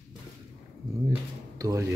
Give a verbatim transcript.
Ну и туалет.